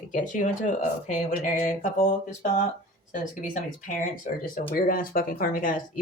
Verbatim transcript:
get you into, okay, what an area couple to spell out. So this could be somebody's parents or just a weird ass fucking karmic ass